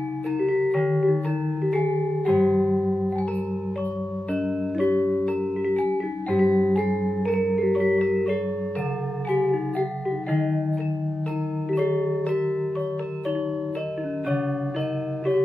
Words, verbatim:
(no speech)